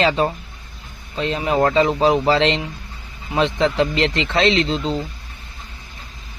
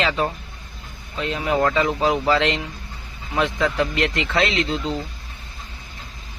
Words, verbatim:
હતો પછી અમે હોટલ ઉપર ઊભા રહીને મસ્ત તબિયતથી ખાઈ લીધું હતું